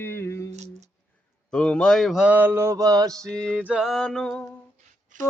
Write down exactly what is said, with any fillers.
তোমায় ভালোবাসি জানো